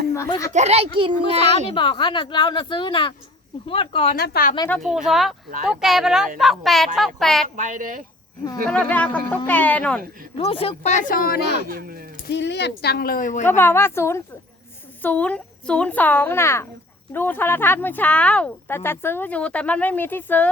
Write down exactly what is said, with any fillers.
จะได้กินไงเมื่อเช้านี่บอกเขานะเรานะซื้อนะงวดก่อนนะฝากแมงทับพลูซะตุ๊กแกไปแล้วปอกแปดปอกแปดใบเด้ก็เราไปเอากับตุ๊กแกนนรู้สึกป้าโชนี่ซีเรียสจังเลยเว้ยก็บอกว่าศูนย์ศูนย์ศูนย์สองน่ะดูโทรทัศน์เมื่อเช้าแต่จะซื้ออยู่แต่มันไม่มีที่ซื้อ